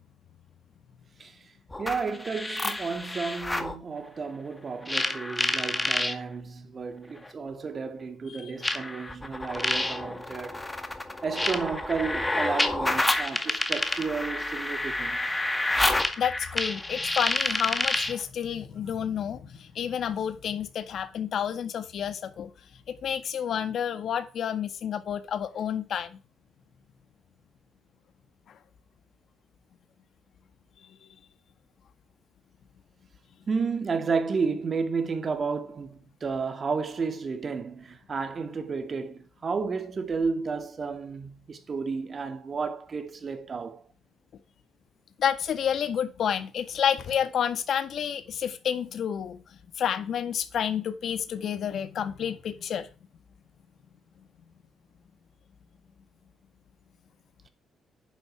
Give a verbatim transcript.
Yeah, it touched on some of the more popular theories like triumphs, but it's also delved into the less conventional ideas about their astronomical alignment and spiritual significance. That's cool. It's funny how much we still don't know, even about things that happened thousands of years ago. It makes you wonder what we are missing about our own time. Hmm, exactly. It made me think about the how history is written and interpreted, how gets to tell the some story and what gets left out. That's a really good point. It's like we are constantly sifting through fragments trying to piece together a complete picture.